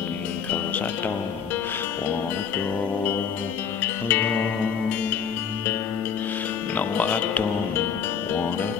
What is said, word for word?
'cause I don't wanna go alone. No, I don't wanna